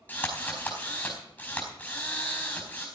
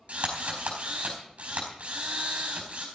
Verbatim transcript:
(no speech)